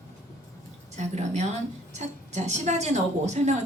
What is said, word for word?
자, 그러면 차, 자, 시바지 너고 설명을